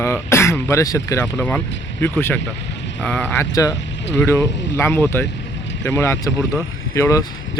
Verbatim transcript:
बरेच शेतकरी आपला माल विकू शकतात. आजचा व्हिडिओ लांब होत आहे, त्यामुळे आजच्या पुरतं एवढंच.